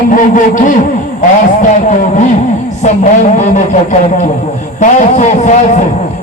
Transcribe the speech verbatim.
लोगों की आस्था को भी सम्मान देने का काम किया। पाँच सौ साल से